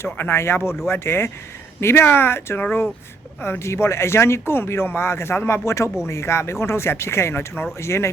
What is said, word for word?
ကျွန်တော်အနိုင်ရဖို့လိုအပ်တယ်နီးပြကျွန်တော်တို့ဒီပေါ့လေအရန်ကြီးကွန့်ပြီးတော့မှကစားသမားပွဲထုတ်ပုံတွေကမေကွန်းထုတ်ဆရာဖြစ်ခဲ့ရင်တော့ကျွန်တော်တို့အရေး